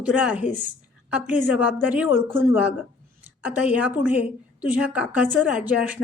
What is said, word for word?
पुत्र आहेस, आपली जबाबदारी ओळखून वाग. आता यापुढे तुझ्या काकाचं राज्य असणार